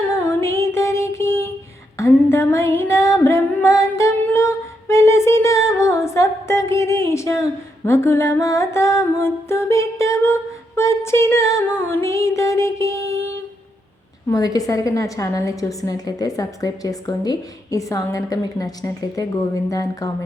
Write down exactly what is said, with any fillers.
నీదరికి అందమైన బ్రహ్మాండంలో వెలసినావో సప్తగిరీశ వకులమాత ముద్దు బిడ్డవు వచ్చినాము నీదరికి. మొదటిసారిగా నా ఛానల్ని చూసినట్లయితే సబ్స్క్రైబ్ చేసుకోండి. ఈ సాంగ్ కనుక మీకు నచ్చినట్లయితే గోవిందా అని కామెంట్